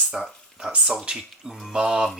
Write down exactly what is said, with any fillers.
It's that, that salty umami